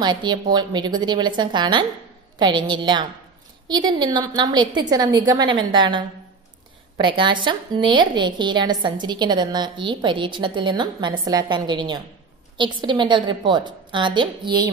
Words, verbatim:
മാറ്റിയപ്പോൾ മെഴുകുതിരി വെളിച്ചം കാണാൻ കഴിഞ്ഞില്ല. ഇതിൽ നിന്നും നമ്മൾ എത്തിച്ചേർന്ന നിഗമനം എന്താണ്? പ്രകാശം നേർരേഖയിലാണ് സഞ്ചരിക്കുന്നതെന്ന് ഈ പരീക്ഷണത്തിൽ നിന്നും മനസ്സിലാക്കാൻ കഴിഞ്ഞു. Experimental report. ആദ്യം എയും